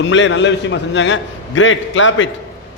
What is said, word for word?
உண்மையிலே நல்ல விஷயமா செஞ்சாங்க. Great, clap it.